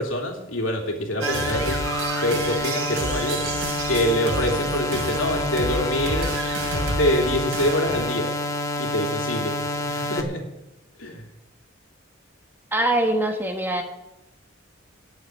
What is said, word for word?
personas, y bueno, te quisiera preguntar qué opinan que ese país, que le ofrecen por decirte, no, este, dormir de dieciséis horas al día, y te dicen sí, Ay, no sé, mira,